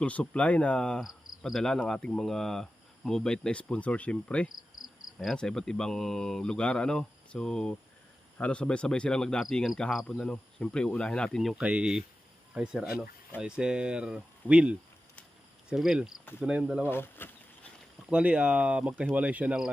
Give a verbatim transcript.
tool supply na padala ng ating mga mobile na sponsor syempre. Ayan, sa iba't ibang lugar ano. So halos sabay-sabay silang nagdatingan kahapon ano. Syempre uunahin natin yung kay kay Sir ano, kay Sir Will. Sir Will, ito na yung dalawa oh. Actually uh, magkahiwalay siya ng